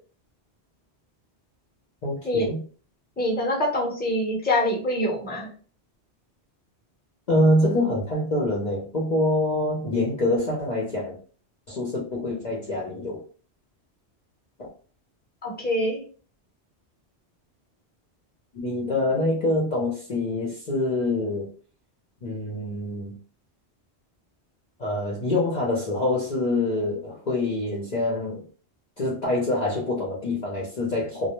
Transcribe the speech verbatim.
普遍。你的那个东西家里会有吗？呃，这个很看个人呢，不过严格上来讲，树是不会在家里有。OK，你的那个东西是，嗯，呃，用它的时候是会很像，就是带着它去不同的地方，还是在头